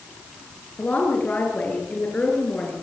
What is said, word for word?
Along the driveway in the early morning,